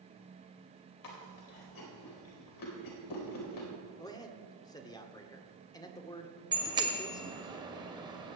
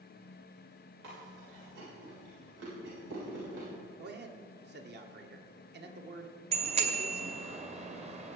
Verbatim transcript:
"Go ahead," said the operator, and at the word, the kid smiled.